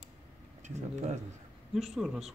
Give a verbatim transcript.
Типа, да. Ну что, раз